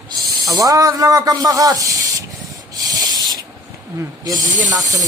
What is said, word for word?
आवाज लगा कम बखत ये नाक से